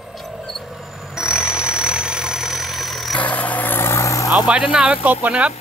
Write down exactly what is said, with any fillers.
เอาใบด้านหน้าไว้กบก่อนนะครับ